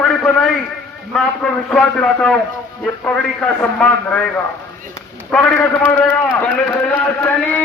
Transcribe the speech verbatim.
पगड़ी बनाई, मैं आपको विश्वास दिलाता हूँ ये पगड़ी का सम्मान रहेगा, पगड़ी का सम्मान रहेगा।